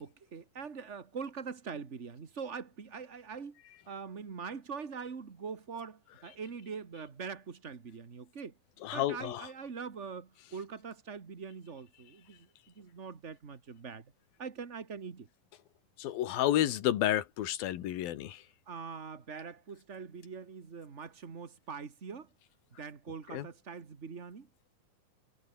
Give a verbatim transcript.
Okay, and uh, Kolkata style biryani. So I, pre- I, I, I um, in my choice, I would go for uh, any day uh, Barakpur style biryani. Okay, but How? I, Uh, I, I love uh, Kolkata style biryanis also. It is, it is not that much uh, bad. I can, I can eat it. so how is the Barakpur style biryani? Uh, Barakpur style biryani is uh, much more spicier than Okay. Kolkata style's biryani.